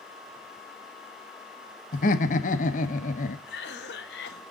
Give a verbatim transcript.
(no speech)